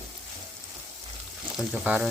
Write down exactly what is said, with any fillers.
కొంచెం కారం